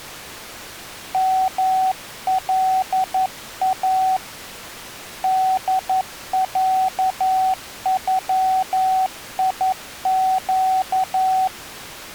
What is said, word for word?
(no speech)